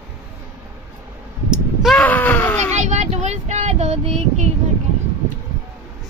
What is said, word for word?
Ay, va, tú buscas todo de que